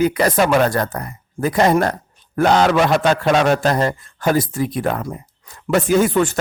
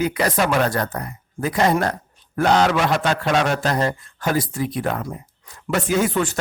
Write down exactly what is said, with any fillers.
ये कैसा मरा जाता है, देखा है ना, लार बहाता खड़ा रहता है हर स्त्री की राह में, बस यही सोचता